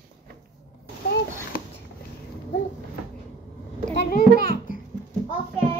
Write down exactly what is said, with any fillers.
Dad. Dad. Okay.